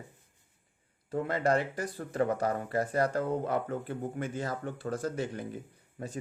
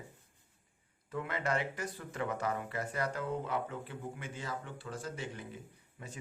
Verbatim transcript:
तो मैं डायरेक्ट सूत्र बता रहा हूँ कैसे आता है, वो आप लोग की बुक में दिया है, आप लोग थोड़ा सा देख लेंगे। मैं